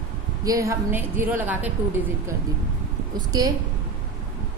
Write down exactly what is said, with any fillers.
ये हमने जीरो लगा के टू डिजिट कर दी। उसके